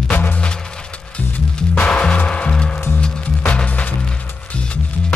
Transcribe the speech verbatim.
(no speech)